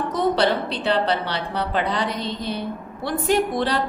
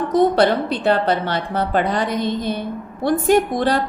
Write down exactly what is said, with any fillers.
को परमपिता परमात्मा पढ़ा रहे हैं, उनसे पूरा